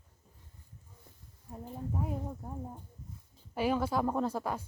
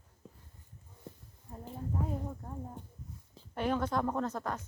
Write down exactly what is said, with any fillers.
Gala lang tayo, gala. Ay, yung kasama ko nasa taas.